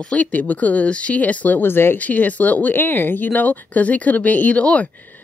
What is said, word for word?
conflicted because she had slept with Zach, she had slept with Aaron, you know, because it could have been either or.